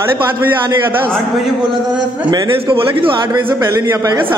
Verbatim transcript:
साढ़े पाँच बजे आने का था। आठ बजे बोला था ना। मैंने इसको बोला कि तू आठ बजे से पहले नहीं आ पाएगा।